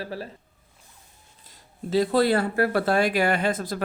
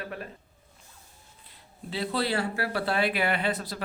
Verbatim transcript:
देखो यहाँ पे बताया गया है सबसे